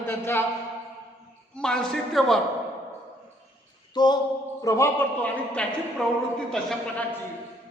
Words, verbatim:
त्यांच्या मानसिकतेवर तो प्रभाव पडतो आणि त्याची प्रवृत्ती तशा प्रकारची